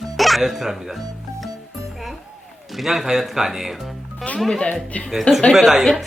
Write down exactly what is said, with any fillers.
다이어트랍니다. 네? 그냥 다이어트가 아니에요. 죽음의 다이어트. 네, 죽음의 다이어트.